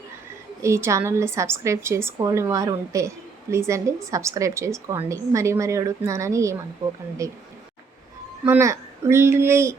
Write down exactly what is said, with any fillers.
ఈ ఛానల్ని సబ్స్క్రైబ్ చేసుకోవాలి వారు ఉంటే ప్లీజ్ అండి సబ్స్క్రైబ్ చేసుకోండి. మరీ మరీ అడుగుతున్నానని ఏమనుకోకండి. మన ఉల్లి